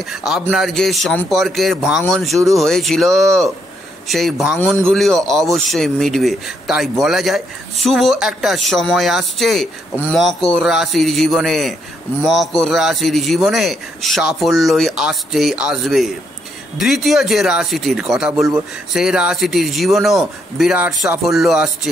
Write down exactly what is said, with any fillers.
আপনার যে সম্পর্কের ভাঙন শুরু হয়েছিল সেই ভাঙনগুলিও অবশ্যই মিটবে। তাই বলা যায় শুভ একটা সময় আসছে মকর রাশির জীবনে। মকর রাশির জীবনে সাফল্যই আসতেই আসবে। দ্বিতীয় যে রাশিটির কথা বলবো সেই রাশিটির জীবনেও বিরাট সাফল্য আসছে।